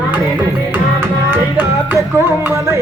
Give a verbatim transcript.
செய்தாக்கும் மலை